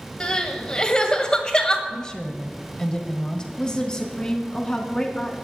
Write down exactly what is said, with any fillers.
And dipping onto Wisdom Supreme. Oh, how great art